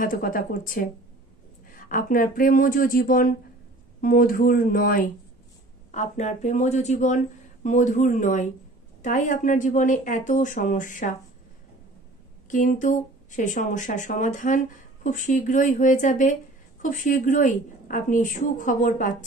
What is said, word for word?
ঘাতকতা করছে। আপনার প্রেমজ জীবন মধুর নয়, আপনার প্রেমজ জীবন মধুর নয়, তাই আপনার জীবনে এত সমস্যা। কিন্তু সেই সমস্যার সমাধান খুব শীঘ্রই হয়ে যাবে, খুব শীঘ্রই আপনি সুখবর পাচ্ছেন।